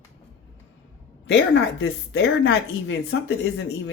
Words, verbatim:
They're not this, they're not even, something isn't even